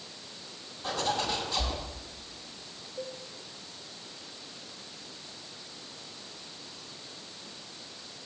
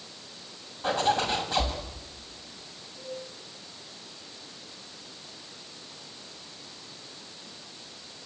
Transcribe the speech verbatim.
(no speech)